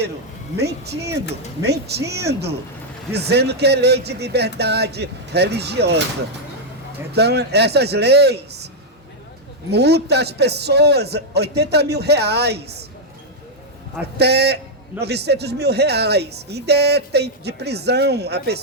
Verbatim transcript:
Mentindo, mentindo, dizendo que é lei de liberdade religiosa. Então, essas leis multam as pessoas oitenta mil reais até novecentos mil reais e detém de prisão a pessoa.